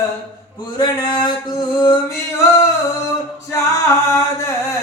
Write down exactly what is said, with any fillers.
पूर्ण तुम्ही हो शहाद